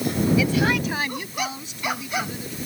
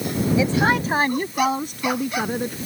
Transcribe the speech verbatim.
It's high time you fellows told each other the truth.